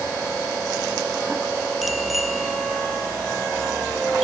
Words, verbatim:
(no speech)